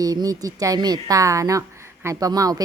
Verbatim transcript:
มีจิตใจเมตตาเนาะให้ป้าเมา